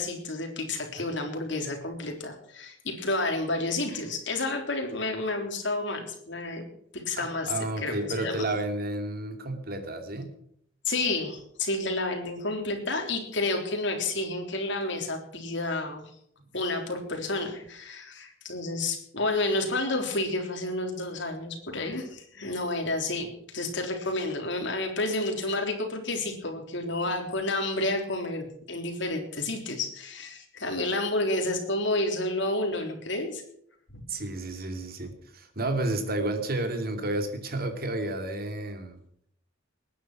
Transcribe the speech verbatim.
de pizza que una hamburguesa completa y probar en varios sitios. Esa me, pare- me, me ha gustado más, la de Pizza Master, Ah, ok, creo que se pero te la llama. venden completa, ¿sí? Sí, sí, que la venden completa y creo que no exigen que la mesa pida una por persona. Entonces, o al menos cuando fui, que fue hace unos dos años por ahí, no era así. Entonces te recomiendo. A mí me pareció mucho más rico porque sí, como que uno va con hambre a comer en diferentes sitios. En cambio, la hamburguesa es como ir solo a uno, ¿no crees? Sí, sí, sí, sí, sí. No, pues está igual chévere. Yo nunca había escuchado que había de,